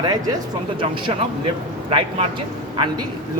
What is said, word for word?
Just from the junction of left right margin and the